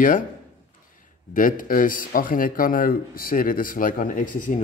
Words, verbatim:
Dit is, ag en jy kan nou sê dit is gelyk aan ecstasy